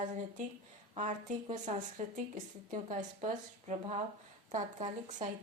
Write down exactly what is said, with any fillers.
राजनीतिक, आर्थिक व सांस्कृतिक स्थितियों का स्पष्ट प्रभाव तात्कालिक साहित्य